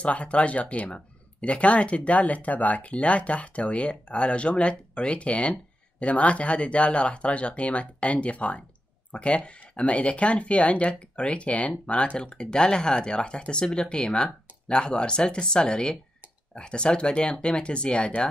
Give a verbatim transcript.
راح ترجع قيمة. إذا كانت الدالة تبعك لا تحتوي على جملة retain، إذا معناته هذه الدالة راح ترجع قيمة undefined. أوكي. أما إذا كان في عندك retain معناته الدالة هذه راح تحتسب لي قيمة. لاحظوا أرسلت السالري، احتسبت بعدين قيمة الزيادة